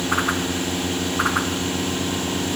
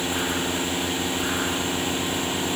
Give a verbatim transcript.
(no speech)